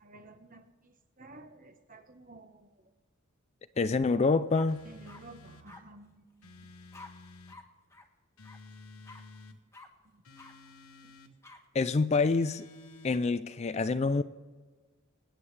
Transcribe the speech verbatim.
A ver, dame una pista. Está como Es en Europa. en Europa. Ajá. Es un país en el que hace no mu-